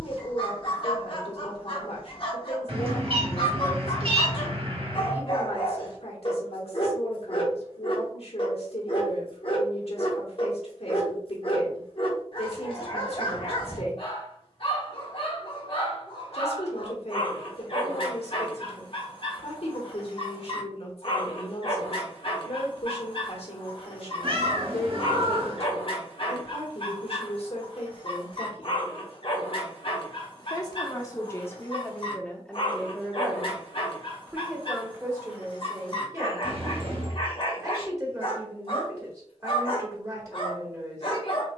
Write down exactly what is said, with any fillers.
Nieco ułatwiając odporność. Contains many improvises practice amongst the smaller crowds who not ensure a steady nerve when you just come face to face with a big game. There seems to be too much at stake. Just was not a favourite, but everyone respected her, partly because you knew she would not throw any nonsense, no pushing, fighting, or punishment, and very little taken to her, and partly because she was so faithful and plucky. The first time I saw Jess, we were having dinner, and I gave her a run. Quick had gone close to her and saying, "Yeah." As she did not even look at it, I moved it right under her nose.